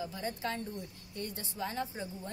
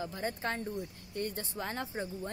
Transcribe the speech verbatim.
Bharat can't do it. He is the swan of Raghuvan.